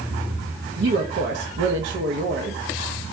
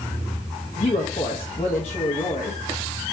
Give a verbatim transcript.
You, of course, will ensure yours.